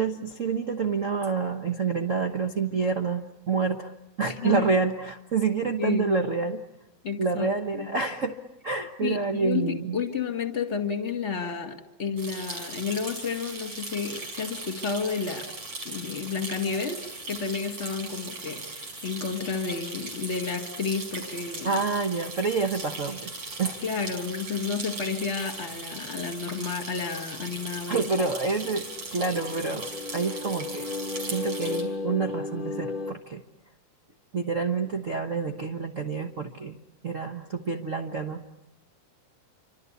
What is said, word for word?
Sirenita terminaba ensangrentada, creo, sin piernas, muerta. La real. Si se quiere tanto Sí, la real. La real exacto. era, Sí, era y ulti- alguien. últimamente también en la, en la, en el nuevo estreno, no sé si, si has escuchado de la de Blancanieves, que también estaban como que en contra de, de la actriz, porque Ah, ya, pero ella ya se pasó, pues. claro, no se, no se parecía a la, a la normal, a la animada Pero original. es, claro, pero ahí es como que siento que hay una razón de ser, porque literalmente te hablan de que es Blancanieves porque era su piel blanca, ¿no?